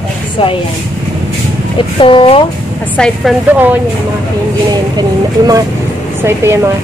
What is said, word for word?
So, ayan. Ito, aside from doon, yung mga hindi na yan kanina. Yung mga, so, ito yan mga